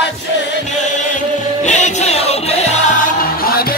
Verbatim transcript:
ኢትዮጵያ